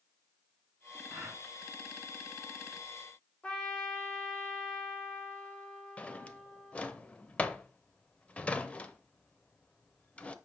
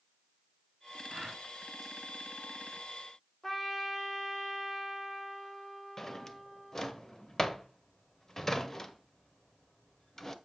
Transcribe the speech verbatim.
(no speech)